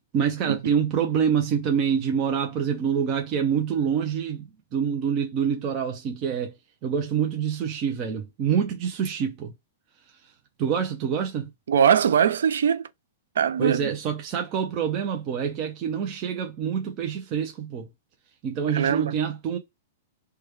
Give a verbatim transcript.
Mas, cara, tem um problema, assim, também de morar, por exemplo, num lugar que é muito longe do, do, li- do litoral, assim, que é... Eu gosto muito de sushi, velho. Muito de sushi, pô. Tu gosta? Tu gosta? Gosto, gosto de sushi, pô. Tá Pois é, doido. só que sabe qual é o problema, pô? É que aqui não chega muito peixe fresco, pô. Então a gente não Caramba. tem atum.